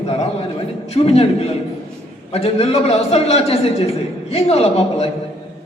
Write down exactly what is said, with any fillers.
అని చూపించండి పిల్లలకి. పద్దెనిమిది లోపల అసలు చేసే చేసే ఏం కావాలా పాప లైఫ్